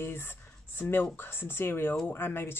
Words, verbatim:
is some milk, some cereal and maybe